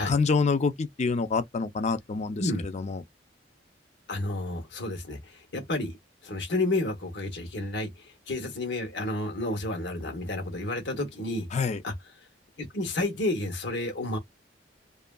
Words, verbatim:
はい。感情の動きっていうのがあったのかなと思うんですけうん。れども。あの、そうですね。やっぱり、その人に迷惑をかけちゃいけない、警察にめいあの、のお世話になるなみたいなことを言われた時に、はい。あ、逆に最低限それをま